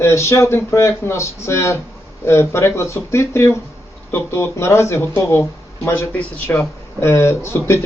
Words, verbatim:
Ще один проєкт наш – це переклад субтитрів. Тобто от наразі готово майже тисяча субтитрів